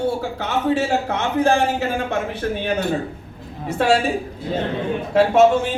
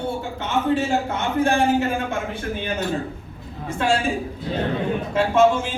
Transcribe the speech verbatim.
ఒక కాఫీ డేలో coffee తాగనికైనా permission ఇయ్యని అన్నాడు. ఇస్తాడండి? కానీ పాపం